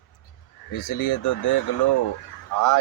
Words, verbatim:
इसलिए तो देख लो आज